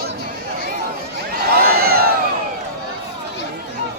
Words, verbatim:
(no speech)